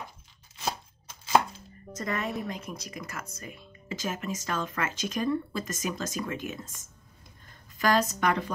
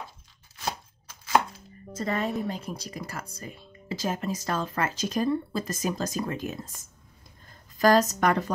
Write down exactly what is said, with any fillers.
Today we're making chicken katsu, a Japanese style fried chicken with the simplest ingredients. First, butterfly